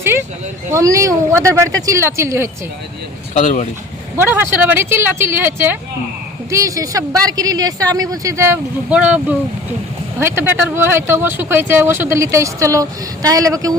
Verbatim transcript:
অমনি ওদের বাড়িতে চিল্লা চিল্লি হচ্ছে। কাদের বাড়ি? বড় ভাসুরের বাড়ি চিল্লা চিল্লি হচ্ছে। সব বার কিনে নিয়ে এসছে। আমি বলছি যে বড় হয়তো বেটার হয়তো অসুখ হয়েছে, ওষুধ নিতে এসেছিল, তাহলে